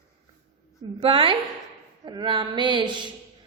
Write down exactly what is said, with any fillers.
by Ramesh.